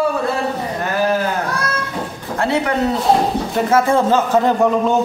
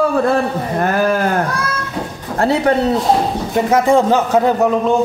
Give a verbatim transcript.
เดินอันนี้เป็นเป็นค่าเทอมเนาะค่าเทอมของลูก